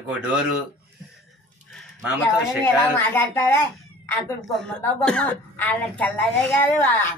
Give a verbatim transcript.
door మా అమ్మతో మాట్లాడతాడే అప్పుడు బొమ్మతో బొమ్మ వాళ్ళ చల్లదే కాదు